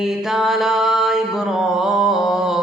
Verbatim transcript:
على إبراهيم